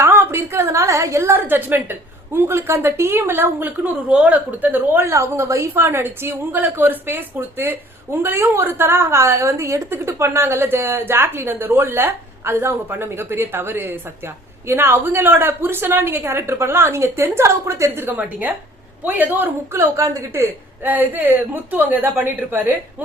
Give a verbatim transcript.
நான் அப்படி இருக்கிறதுனால எல்லாரும் ஜட்ஜ்மெண்டல். உங்களுக்கு அந்த டீம்ல உங்களுக்குன்னு ஒரு ரோலை கொடுத்து அந்த ரோல்ல அவங்க வைஃபா நடிச்சு உங்களுக்கு ஒரு ஸ்பேஸ் கொடுத்து உங்களையும் ஒரு தர அவங்க வந்து எடுத்துக்கிட்டு பண்ணாங்கல்ல ஜாக்லின் அந்த ரோல்ல, அதுதான் அவங்க பண்ண மிகப்பெரிய தவறு சத்யா. ஏன்னா அவங்களோட புருஷனா நீங்க கேரக்டர் பண்ணலாம், நீங்க தெரிஞ்ச அளவு கூட தெரிஞ்சிருக்க மாட்டீங்க. போய் ஏதோ ஒரு முக்குல உட்காந்துக்கிட்டு இது முத்து அங்க ஏதாவது பண்ணிட்டு இருப்பாரு.